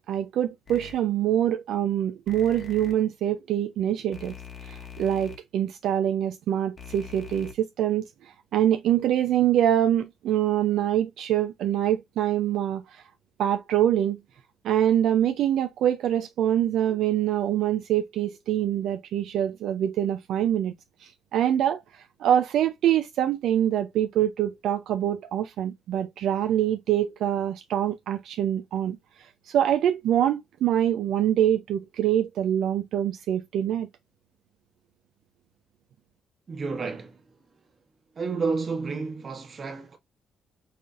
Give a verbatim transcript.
I could push a more um, more human safety initiatives like installing a smart C C T V systems and increasing um, uh, night shift nighttime uh, patrolling and uh, making a quick response uh, when a woman safety team that reaches uh, within a five minutes and uh, uh, safety is something that people to talk about often but rarely take uh, strong action on. So I did want my one day to create the long term safety net. You're right. I would also bring fast track